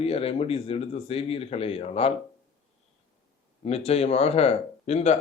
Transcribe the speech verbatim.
remedies எடுத்து செய்வீர்களேயானால் நிச்சயமாக இந்த